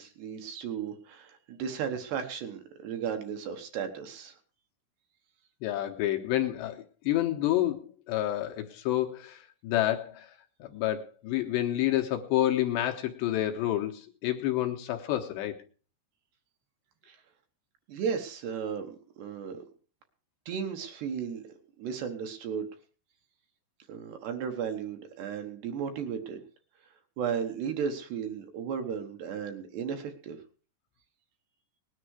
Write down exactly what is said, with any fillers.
leads to dissatisfaction regardless of status. Yeah, great. When uh, even though uh, if so that, uh, but we, when leaders are poorly matched to their roles, everyone suffers, right? Yes, um, uh, teams feel misunderstood, uh, undervalued, and demotivated, while leaders feel overwhelmed and ineffective.